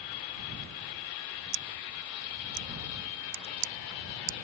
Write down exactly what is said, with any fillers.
(no speech)